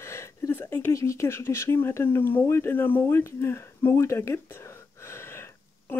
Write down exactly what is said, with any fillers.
Das ist eigentlich, wie ich ja schon geschrieben hatte, eine Mold in der Mold, die eine Mold ergibt. Und